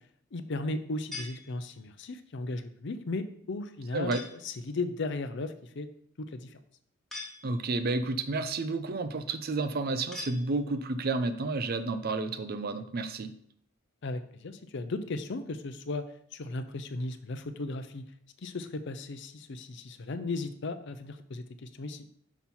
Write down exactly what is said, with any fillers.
Il permet aussi des expériences immersives qui engagent le public, mais au C'est final, vrai. c'est l'idée derrière l'œuvre qui fait toute la différence. OK, bah, écoute, merci beaucoup, hein, pour toutes ces informations. C'est beaucoup plus clair maintenant et j'ai hâte d'en parler autour de moi, donc merci. Avec plaisir, si tu as d'autres questions, que ce soit sur l'impressionnisme, la photographie, ce qui se serait passé si ceci, si cela, n'hésite pas à venir poser tes questions ici.